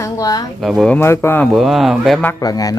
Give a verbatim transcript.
Hôm qua. Là bữa mới có bữa bé mắt là ngày